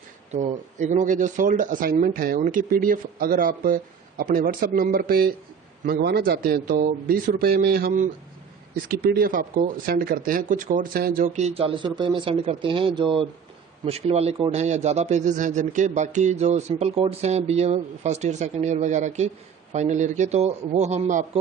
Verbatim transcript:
तो इग्नो के जो सोल्ड असाइनमेंट हैं उनकी पीडीएफ अगर आप अपने व्हाट्सएप नंबर पे मंगवाना चाहते हैं तो बीस रुपये में हम इसकी पीडीएफ आपको सेंड करते हैं। कुछ कोड्स हैं जो कि चालीस रुपये में सेंड करते हैं, जो मुश्किल वाले कोड हैं या ज़्यादा पेजेस हैं जिनके। बाकी जो सिंपल कोड्स हैं BA first year second year वगैरह के फाइनल ईयर के, तो वो हम आपको